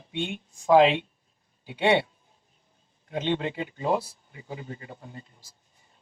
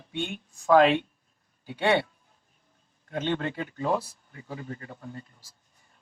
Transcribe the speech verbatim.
P five, ठीक है, करली ब्रैकेट क्लोज, करली ब्रैकेट अपन ने क्लोज।